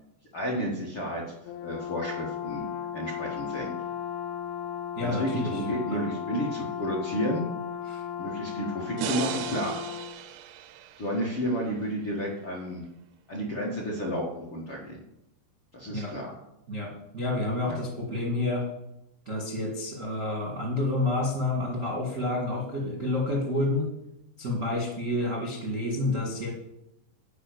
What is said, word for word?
die eigenen Sicherheitsvorschriften entsprechend senkt. Wenn es richtig darum geht, möglichst billig zu produzieren, möglichst viel Profit zu machen, klar. So eine Firma, die würde direkt an, an die Grenze des Erlaubten runtergehen. Das ist ja klar. Ja. ja, wir haben ja auch das Problem hier, dass jetzt äh, andere Maßnahmen, andere Auflagen auch ge gelockert wurden. Zum Beispiel habe ich gelesen, dass jetzt